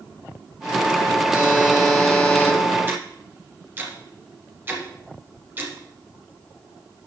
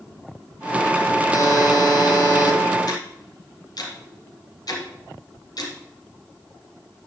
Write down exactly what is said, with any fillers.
(no speech)